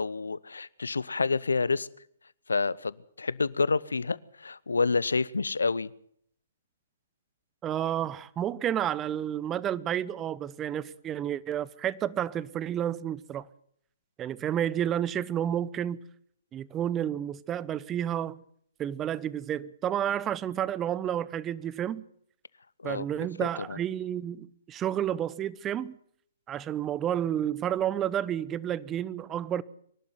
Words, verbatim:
أو تشوف حاجة فيها risk ف فتحب تجرّب فيها والّا شايف مش أوي؟ آه، ممكن على المدى البعيد آه، بس يعني ف يعني في حتّة بتاعة الfreelancing بصراحة، يعني فاهم هي دي اللي أنا شايف إن هو ممكن يكون المستقبل فيها في البلد دي بالذات، طبعًا عارف عشان فرق العملة والحاجات دي فاهم، آه، فإن أنت بالضبط آه. أي شغل بسيط فاهم، عشان موضوع ال فرق العملة ده بيجيب لك gain أكبر